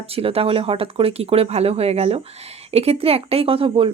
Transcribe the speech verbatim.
ছিল, তাহলে হঠাৎ করে কি করে ভালো হয়ে গেল। এক্ষেত্রে একটাই কথা বলবো,